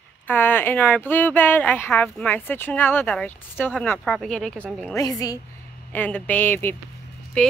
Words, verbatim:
Uh, in our blue bed, I have my citronella that I still have not propagated because I'm being lazy, and the baby, baby